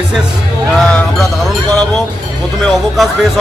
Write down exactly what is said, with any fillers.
বিশেষ আমরা ধারণ করাবো। প্রথমে অবকাশ বেশ